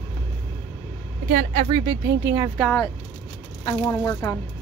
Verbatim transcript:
Again, every big painting I've got, I want to work on.